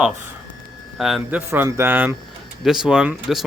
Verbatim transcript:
off, and different than this one. This